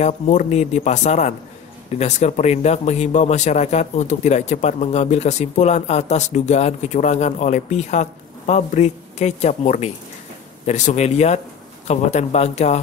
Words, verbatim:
murni di pasaran. Dinasker Perindak menghimbau masyarakat untuk tidak cepat mengambil kesimpulan atas dugaan kecurangan oleh pihak pabrik kecap murni. Dari Sungai Liat, Kabupaten Bangka,